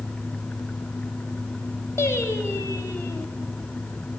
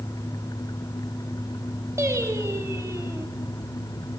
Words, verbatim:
(no speech)